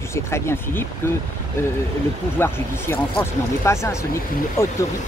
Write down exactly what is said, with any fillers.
Tu sais très bien, Philippe, que euh, le pouvoir judiciaire en France n'en est pas un, ce n'est qu'une autorité.